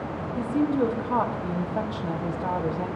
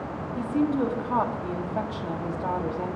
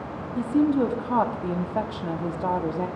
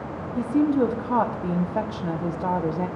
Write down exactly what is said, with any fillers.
He seemed to have caught the infection of his daughter's